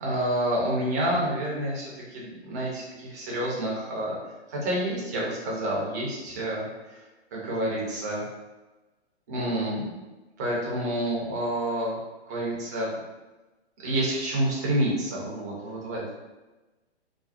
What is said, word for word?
А, у меня, наверное, все таки знаете, таких серьезных, а, хотя есть, я бы сказал, есть, э, как говорится. М, поэтому, а, как говорится, есть к чему стремиться. Вот вот в этом.